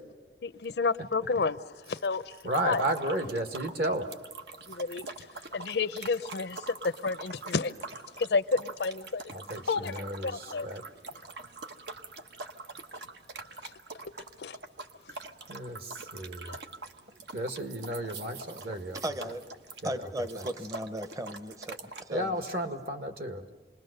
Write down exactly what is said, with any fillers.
These are not the broken ones. So right, I agree, Jesse. You tell them. Ready? And then he gives me at the front entryway because I couldn't find these. Like, I think she knows that. Let's see. Jesse, you know your mic's on. There you go. I got it. Yeah, I, okay, I was just looking around that counting. Yeah, I was trying to find that too.